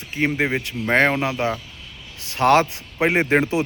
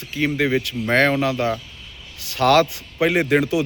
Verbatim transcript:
scheme ਦੇ ਵਿੱਚ ਮੈਂ ਉਹਨਾਂ ਦਾ ਸਾਥ ਪਹਿਲੇ ਦਿਨ ਤੋਂ